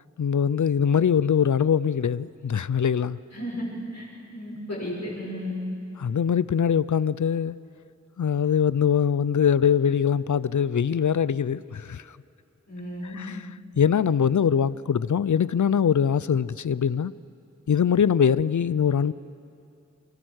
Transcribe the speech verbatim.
நம்ம வந்து இது மாரி வந்து ஒரு அனுபவமே கிடையாது. இந்த வேலையெல்லாம். ம். புரியுது. ம். அது மாரி பின்னாடி உட்காந்துட்டு, அ அது வந்து வ வந்து அப்படியே வேடிக்கைலாம் பார்த்துட்டு, வெயில் வேற அடிக்குது. ம். ஏன்னா, நம்ம வந்து ஒரு வாக்கு குடுத்துட்டோம். எனக்கு என்னன்னா ஒரு ஆசை இருந்துச்சு. எப்படின்னா, இது முடியும் நம்ம இறங்கி இந்த ஒரு அனு